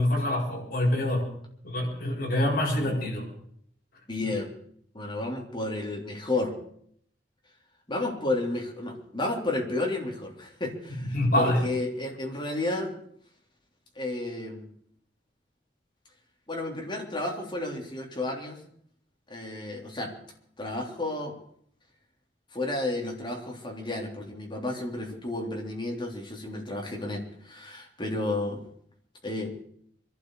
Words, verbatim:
mejor trabajo o el peor, lo que, lo que era más divertido. Bien, bueno, vamos por el mejor. Vamos por el mejor, no, vamos por el peor y el mejor. Vale. Porque en, en realidad, eh, bueno, mi primer trabajo fue a los dieciocho años. Eh, o sea, trabajo fuera de los trabajos familiares, porque mi papá siempre tuvo emprendimientos y yo siempre trabajé con él. Pero eh,